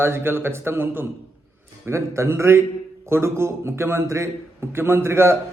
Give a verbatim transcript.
Logical ఖచ్చితంగా ఉంటుంది. ఎందుకంటే తండ్రి కొడుకు ముఖ్యమంత్రి ముఖ్యమంత్రిగా